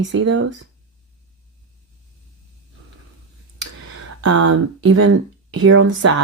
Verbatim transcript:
You see those? Um, even here on the side.